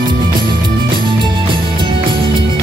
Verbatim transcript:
(no speech)